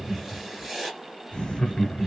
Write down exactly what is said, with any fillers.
(no speech)